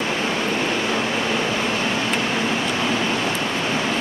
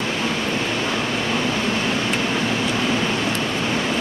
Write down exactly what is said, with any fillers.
(no speech)